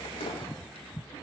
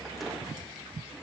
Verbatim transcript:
(no speech)